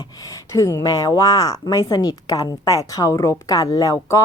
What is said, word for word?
ถึงแม้ว่าไม่สนิทกันแต่เคารพกันแล้วก็